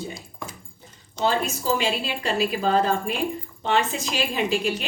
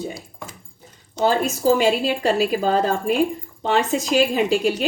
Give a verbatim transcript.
जाए। और इसको मैरिनेट करने के बाद आपने पाँच से छः घंटे के लिए